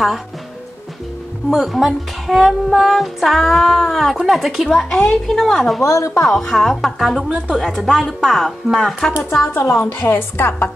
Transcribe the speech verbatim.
คะหมึกมันเข้มมากจ้าคุณอาจจะคิดว่าเอ๊ะพี่น้ำหวานมาเวอร์หรือเปล่าคะปากกาลูกเลื่อนตุ่ยอาจจะได้หรือเปล่ามาข้าพเจ้าจะลองเทสกับปาก